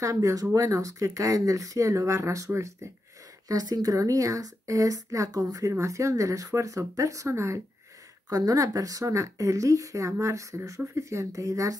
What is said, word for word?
cambios buenos que caen del cielo barra suerte. Las sincronías es la confirmación del esfuerzo personal cuando una persona elige amarse lo suficiente y darse